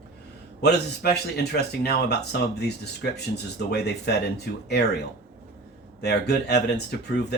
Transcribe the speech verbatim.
What is especially interesting now about some of these descriptions is the way they fed into Ariel. They are good evidence to prove that